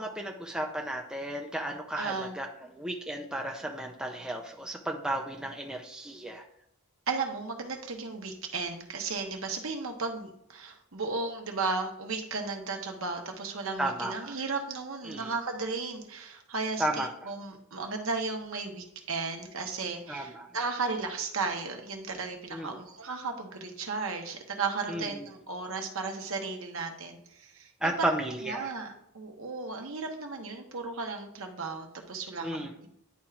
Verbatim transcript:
Mga pinag-usapan natin gaano Ah, kahalaga ang weekend para sa mental health o sa pagbawi ng enerhiya. Alam mo maganda talaga yung weekend kasi 'di ba sabihin mo 'pag buong 'di ba, week ka nagtatrabaho tapos walang Tama, weekend, ang hirap no'n, mm, nakaka-drain. Kaya sa tama tingin ko ka, maganda yung may weekend kasi tama, nakaka-relax tayo, yun talaga yung pinakauna, mm. nakakapag-recharge at nakakaroon tayo Mm, ng oras para sa sarili natin. at Yung parang pamilya. wala, oo, ang hirap naman yun puro ka lang trabaho tapos wala kang Hmm,